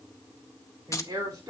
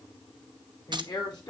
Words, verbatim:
In Arizona